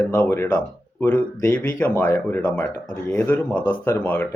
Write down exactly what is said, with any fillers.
എന്ന ഒരിടം ഒരു ദൈവികമായ ഒരിടമായിട്ട്, അത് ഏതൊരു മതസ്ഥരുമാകട്ടെ